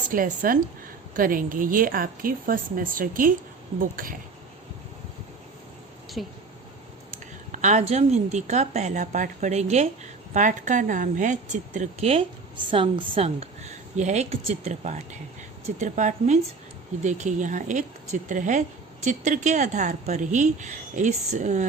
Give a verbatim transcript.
First lesson करेंगे। ये आपकी फर्स्ट सेमेस्टर की बुक है। आज हम हिंदी का पहला पाठ पढ़ेंगे। पाठ का नाम है चित्र के संग संग। यह एक चित्र पाठ है। चित्र पाठ मीन्स देखिए यहाँ एक चित्र है, चित्र के आधार पर ही इस